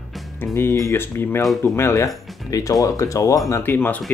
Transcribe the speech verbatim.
Ini U S B male to male ya, dari cowok ke cowok, nanti masukin